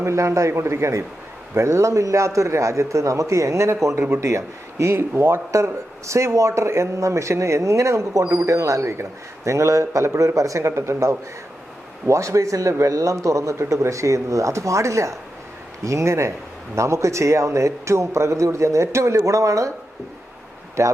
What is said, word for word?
ഇല്ലാണ്ടായിക്കൊണ്ടിരിക്കുകയാണ്. വെള്ളമില്ലാത്തൊരു രാജ്യത്ത് നമുക്ക് എങ്ങനെ കോൺട്രിബ്യൂട്ട് ചെയ്യാം? ഈ വാട്ടർ സേവ് വാട്ടർ എന്ന മിഷന് എങ്ങനെ നമുക്ക് കോൺട്രിബ്യൂട്ട് ചെയ്യാൻ നിങ്ങൾ ആലോചിക്കണം. നിങ്ങൾ പലപ്പോഴും ഒരു പരസ്യം കണ്ടിട്ടുണ്ടാവും, വാഷ് ബേസിനിൽ വെള്ളം തുറന്നിട്ടിട്ട് ബ്രഷ് ചെയ്യുന്നത്. അത് പാടില്ല. ഇങ്ങനെ നമുക്ക് ചെയ്യാവുന്ന ഏറ്റവും പ്രകൃതിയോട് ചെയ്യുന്ന ഏറ്റവും വലിയ ഗുണമാണ്